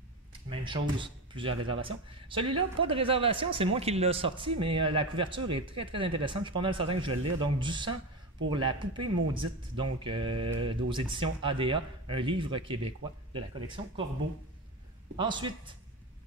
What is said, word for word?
Même chose, plusieurs réservations. Celui-là, pas de réservation, c'est moi qui l'ai sorti, mais euh, la couverture est très très intéressante. Je suis pas mal certain que je vais le lire. Donc, Du sang pour la poupée maudite, donc euh, aux éditions A D A, un livre québécois de la collection Corbeau. Ensuite,